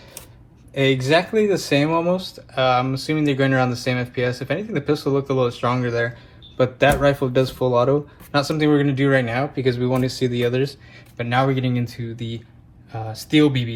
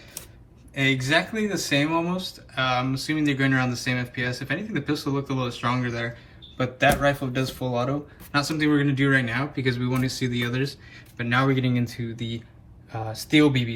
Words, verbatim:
Exactly the same almost. Uh, I'm assuming they're going around the same F P S. If anything, the pistol looked a little stronger there. But that rifle does full auto. Not something we're going to do right now because we want to see the others. But now we're getting into the uh, steel B B.